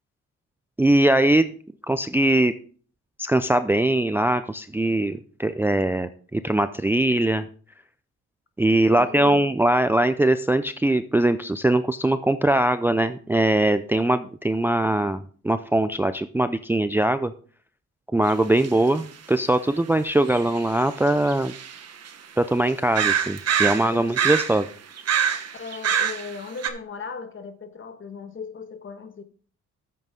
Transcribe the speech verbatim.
E aí consegui descansar bem lá, consegui é, ir para uma trilha. E lá tem um, lá, lá é interessante que, por exemplo, se você não costuma comprar água, né? É, tem uma, tem uma, uma fonte lá, tipo uma biquinha de água, com uma água bem boa. O pessoal tudo vai encher o galão lá pra, pra tomar em casa, assim. E é uma água muito gostosa. É, é, onde eu morava, que era em Petrópolis, não sei se você conhece,